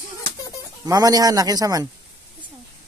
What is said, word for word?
Mama ni Hana kinsa man?